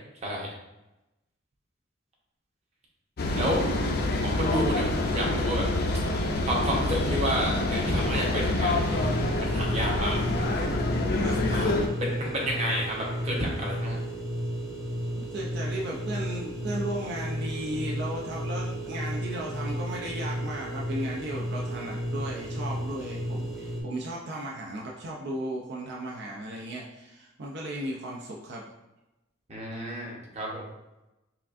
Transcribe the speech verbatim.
ใช่แล้วผมก็ดูนะผมอยากรู้ว่าความความเกิดที่ว่าในที่ทำอะไรเป็นการมันหายากมากเป็นเป็นยังไงครับแบบเกิดจากอะไรเนาะเกิดจากที่แบบเพื่อนเพื่อนร่วมงานดีเราทำแล้วงานที่เราทำก็ไม่ได้ยากมากครับเป็นงานที่แบบเราถนัดด้วยชอบด้วยผมผมชอบทำอาหารนะครับชอบดูคนทำอาหารอะไรเงี้ยมันก็เลยมีความสุขครับอืมครับผม